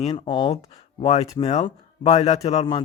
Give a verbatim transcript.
in old white male bilateral